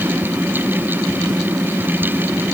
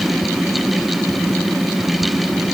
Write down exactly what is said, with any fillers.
(no speech)